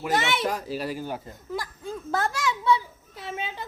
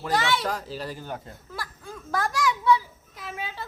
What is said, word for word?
মোরে গাছটা এই গাছে কিন্তু আছে বাবা একবার ক্যামেরাটা